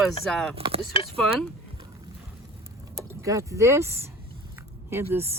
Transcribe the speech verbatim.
Was, uh, this was fun. Got this. Had this